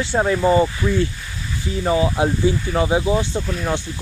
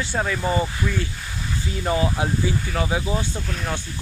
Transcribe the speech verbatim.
Saremo qui fino al ventinove agosto con i nostri